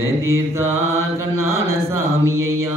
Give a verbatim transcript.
தீர்த்தால் கண்ணான சாமி ஐயா.